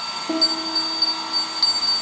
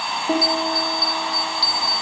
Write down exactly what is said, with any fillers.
(no speech)